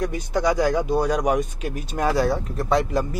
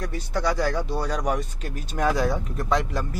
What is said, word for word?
के बीच तक आ जाएगा, दो हज़ार बाईस के बीच में आ जाएगा, क्योंकि पाइप लंबी